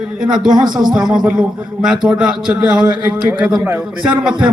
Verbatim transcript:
ਇਹਨਾਂ ਦੋਹਾਂ ਸੰਸਥਾਵਾਂ ਵੱਲੋਂ ਮੈਂ ਤੁਹਾਡਾ ਚੱਲਿਆ ਹੋਇਆ ਇੱਕ ਇੱਕ ਕਦਮ ਸਿਰ ਮੱਥੇ